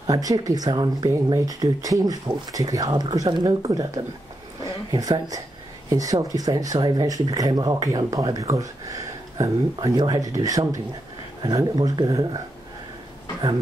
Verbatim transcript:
I particularly found being made to do team sports particularly hard because I was no good at them. Mm. In fact, in self-defence I eventually became a hockey umpire because um, I knew I had to do something and I wasn't going to um,